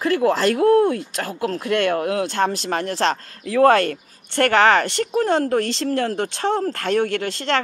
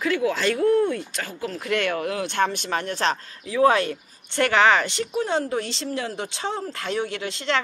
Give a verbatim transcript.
그리고 아이고 조금 그래요. 어, 잠시만요. 자, 요 아이 제가 십구 년도 이십 년도 처음 다육이를 시작